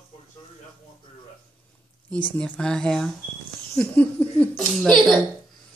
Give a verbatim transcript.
He's sniffing her hair. Love her.